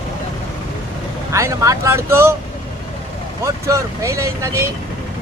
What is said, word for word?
ఆయన మాట్లాడుతూ మోర్చోర్ ఫెయిల్ అయిందని,